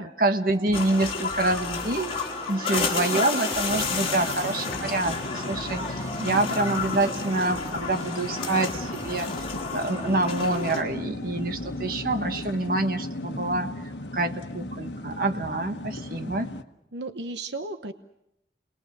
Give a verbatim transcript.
каждый день и несколько раз в день, еще и вдвоем, это может быть, да, хороший вариант. Слушай, я прям обязательно, когда буду искать себе э, нам номер и- или что-то еще, обращу внимание, чтобы была какая-то кухонька. Ага, спасибо. Ну и еще